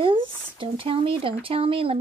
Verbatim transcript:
Don't tell me, don't tell me. Let me